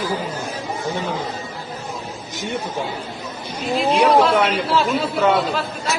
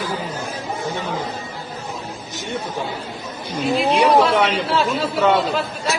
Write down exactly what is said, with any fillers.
Є питання? Є питання по пункту правил.